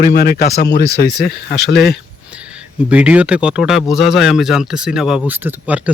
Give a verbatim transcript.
পরিমাণে কাঁচামরিচ হয়েছে। আসলে ভিডিওতে কতটা বোঝা যায় আমি জানতেছি না বা বুঝতে পারতেছি